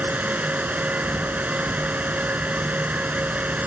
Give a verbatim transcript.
(no speech)